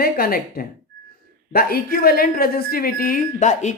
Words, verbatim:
में कनेक्ट है। The equivalent resistivity the